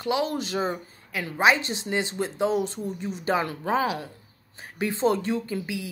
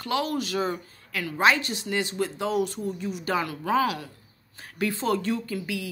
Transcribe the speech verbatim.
closure and righteousness with those who you've done wrong before you can be